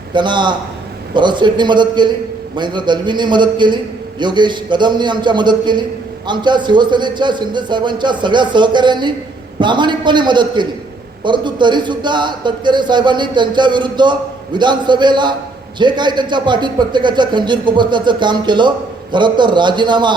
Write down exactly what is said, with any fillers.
त्यांना भरत शेठनी मदत केली, महेंद्र दलवींनी मदत केली, योगेश कदमनी आमच्या मदत केली, आमच्या शिवसेनेच्या शिंदे साहेबांच्या सगळ्या सहकाऱ्यांनी प्रामाणिकपणे मदत केली. परंतु तरीसुद्धा तटकरे साहेबांनी त्यांच्या विरुद्ध विधानसभेला जे काही त्यांच्या पाठीत प्रत्येकाच्या खंजीर खुपसण्याचं काम केलं, खरं तर राजीनामा